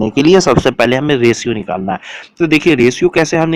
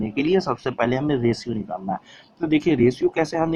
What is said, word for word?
के लिए सबसे पहले हमें रेशियो निकालना है। तो देखिए रेशियो कैसे हम